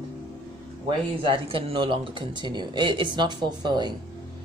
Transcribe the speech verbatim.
Where he's at, he can no longer continue. It, it's not fulfilling.